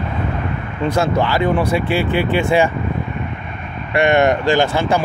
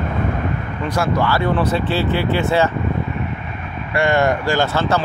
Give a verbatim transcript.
un santuario, no sé qué, qué, qué sea, eh, de la Santa Muerte.